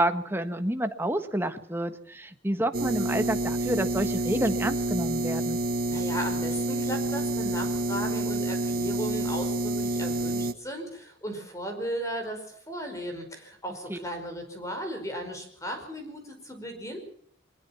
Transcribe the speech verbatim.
Fragen können und niemand ausgelacht wird. Wie sorgt man im Alltag dafür, dass solche Regeln ernst genommen werden? Naja, am besten klappt das, wenn Nachfragen und Erklärungen ausdrücklich erwünscht sind und Vorbilder das vorleben. Auch so Okay. kleine Rituale wie eine Sprachminute zu Beginn